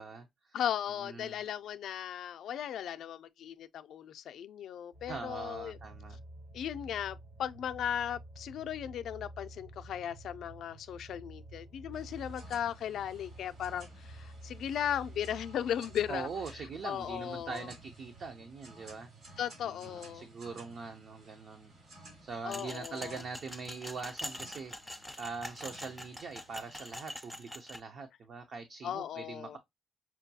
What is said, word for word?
ba? Oo, dahil Mm. alam mo na wala wala namang mag-iinit ang ulo sa inyo. Pero Oo, tama. yun nga, 'pag mga siguro yun din ang napansin ko kaya sa mga social media, di naman sila magkakakilala, eh, kaya parang sige lang, bira lang ng bira, Oo, sige lang hindi naman tayo oo. nagkikita ganyan, 'di ba? Mm, Totoo. siguro nga 'no, gano'n. So, hindi na talaga Oo. natin maiiwasan kasi ang social media ay para sa lahat, publiko sa lahat, 'di ba? Kahit sino puwedeng Oo. maka